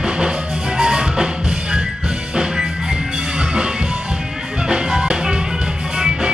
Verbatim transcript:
(no speech)